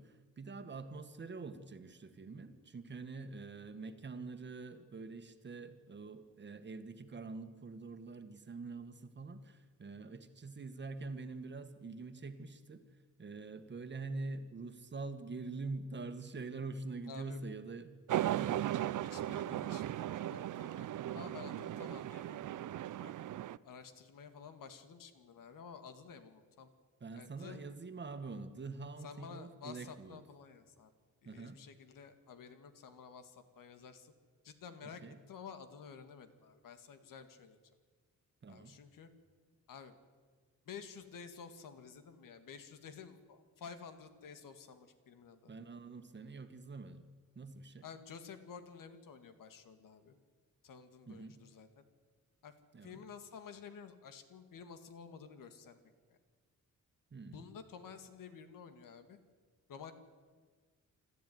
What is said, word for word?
Bir de abi atmosferi oldukça güçlü filmin. Çünkü hani e, mekanları böyle işte o, e, evdeki karanlık koridorlar, gizemli havası falan e, açıkçası izlerken benim biraz ilgimi çekmişti. E, böyle hani ruhsal gerilim tarzı şeyler hoşuna Abi gidiyorsa ya da içimde bir şey. Ama ben tamam. Araştırmaya falan başladım şimdiden abi ama adı ne bunun tam? ben Yani sana The, yazayım abi onu. The sen Haunting bana of WhatsApp'tan Blackwood. falan yaz abi. Hı hı. Hiçbir şekilde haberim yok. Sen bana WhatsApp'tan yazarsın. Cidden merak Okey. ettim ama adını öğrenemedim abi. Ben sana güzel bir şey önereceğim. Abi Tamam. çünkü abi beş yüz Days of Summer izledin mi yani? beş yüz değil de beş yüz Days of Summer filmin adı. Ben anladım seni. Yok izlemedim. Nasıl bir şey? Abi Joseph Gordon-Levitt oynuyor başrolde abi. Tanıdığın Hı bir hı. oyuncudur zaten. Abi, Evet. filmin asıl amacı ne biliyor musun? Aşkın bir masal olmadığını göstermek yani. Hmm. Bunda Tom Hansen diye birini oynuyor abi. Roman